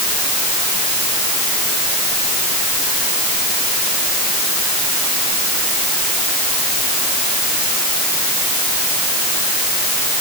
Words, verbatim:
(no speech)